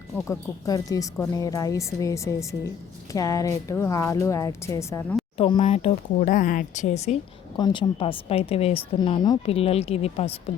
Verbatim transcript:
ఒక కుక్కర్ తీసుకొని రైస్ వేసేసి క్యారెట్ ఆలు యాడ్ చేశాను. టొమాటో కూడా యాడ్ చేసి కొంచెం పసుపు అయితే వేస్తున్నాను. పిల్లలకి ఇది పసుపు